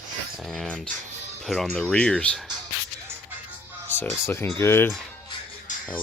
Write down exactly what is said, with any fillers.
and put on the rears. So it's looking good.